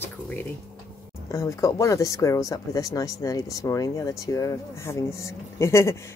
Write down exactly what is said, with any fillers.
Cool, really. Uh, we've got one of the squirrels up with us nice and early this morning. The other two are having